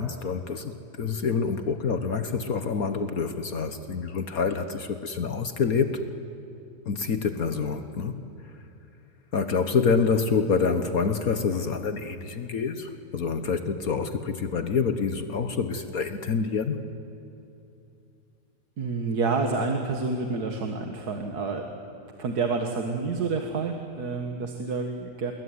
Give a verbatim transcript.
Und das ist, das ist eben ein Umbruch, genau. Du merkst, dass du auf einmal andere Bedürfnisse hast. Irgendwie so ein Teil hat sich so ein bisschen ausgelebt und zieht nicht mehr so. Ne? Ja, glaubst du denn, dass du bei deinem Freundeskreis, dass es anderen Ähnlichen geht? Also vielleicht nicht so ausgeprägt wie bei dir, aber die auch so ein bisschen dahin tendieren? Hm, Ja, also eine Person wird mir da schon einfallen, aber von der war das dann nie so der Fall, ähm, dass die da ge